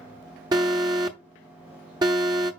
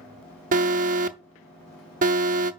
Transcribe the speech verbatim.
(no speech)